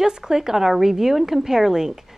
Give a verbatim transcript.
Just click on our Review and Compare link